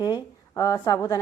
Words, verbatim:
हे साबुदाणा